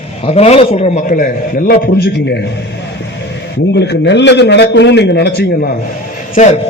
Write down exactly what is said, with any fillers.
அதனால சொல்ற மக்களை நல்லா புரிஞ்சுக்குங்க. உங்களுக்கு நல்லது நடக்கணும்னு நீங்க நினைச்சீங்கன்னா சார்